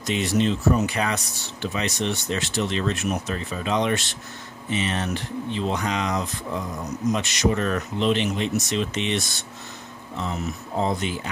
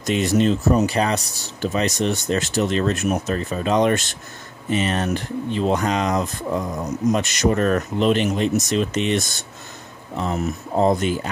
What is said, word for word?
These new Chromecast devices, they're still the original thirty-five dollars, and you will have uh, much shorter loading latency with these. Um, all the